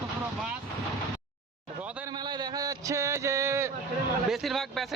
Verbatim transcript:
হ্রদের মেলায় দেখা যাচ্ছে যে বেশিরভাগ